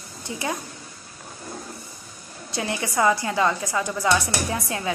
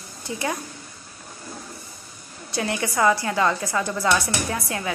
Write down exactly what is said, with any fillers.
ठीक है। चने के साथ या दाल के साथ जो बाज़ार से मिलते हैं सेम